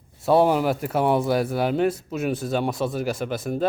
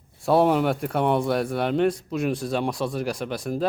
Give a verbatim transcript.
Salam hörmətli kanal izləyicilərimiz. Bugün sizə Masazır qəsəbəsində